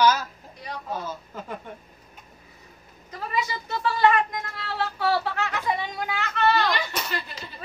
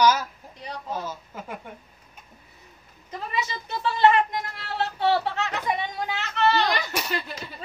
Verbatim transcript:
Ha? Ayoko. Oh. Tumag na shoot ko tong lahat na ng hawak ko. Pakakasalan mo na ako.